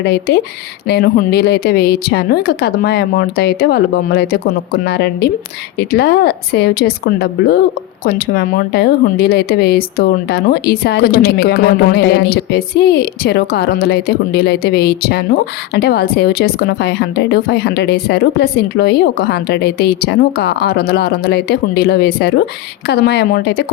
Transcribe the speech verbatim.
అయితే నేను హుండీలో అయితే వేయించాను. ఇంకా కదమా అమౌంట్తో అయితే వాళ్ళు బొమ్మలు అయితే కొనుక్కున్నారండి. ఇట్లా సేవ్ చేసుకున్న డబ్బులు కొంచెం అమౌంట్ హుండీలో అయితే వేయిస్తూ ఉంటాను. ఈసారి కొంచెం ఎక్కువ అమౌంట్ ఉన్నాయి అని చెప్పేసి చెరొక ఆరు వందలు అయితే హుండీలో అయితే వేయించాను. అంటే వాళ్ళు సేవ్ చేసుకున్న ఫైవ్ హండ్రెడ్ ఫైవ్ హండ్రెడ్ వేశారు, ప్లస్ ఇంట్లో ఒక హండ్రెడ్ అయితే ఇచ్చాను. ఒక ఆరు వందలు ఆరు వందలు అయితే హుండీలో వేశారు. కదమా అమౌంట్ అయితే